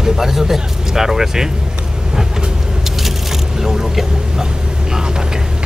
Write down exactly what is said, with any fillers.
¿Le parece a usted? Claro que sí. Lo bloqueamos. No. No, ¿para qué?